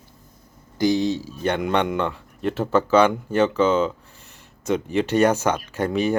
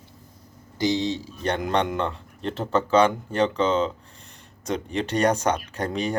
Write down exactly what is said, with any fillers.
ตียันมันเนาะยุทธปกรณ์แล้วก็จุดยุทธศาสตร์ใครมี